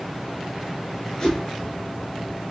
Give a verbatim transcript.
(no speech)